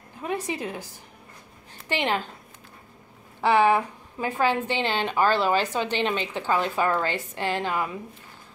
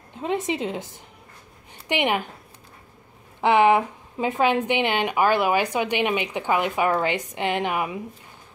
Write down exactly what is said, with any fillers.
What did I say to this? Dana. Uh, my friends Dana and Arlo. I saw Dana make the cauliflower rice, and um,